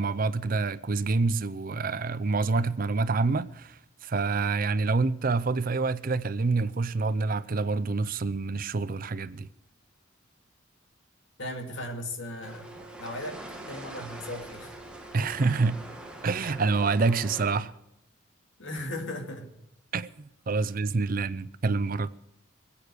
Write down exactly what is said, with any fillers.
مع بعض كده كويز جيمز و... ومعظمها كانت معلومات عامة. فيعني لو انت فاضي في اي وقت كده كلمني ونخش نقعد نلعب كده برضو نفصل من الشغل والحاجات دي. تمام اتفقنا، بس آه، اوعدك ان احنا هنخسر في الاخر. انا ما وعدكش الصراحة. خلاص بإذن الله نتكلم مرة